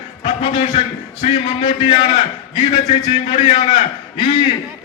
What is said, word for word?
പത്മഭൂഷൺ ശ്രീ മമ്മൂട്ടിയാണ്, ഗീത ചേച്ചിയും കൂടിയാണ്. ഈ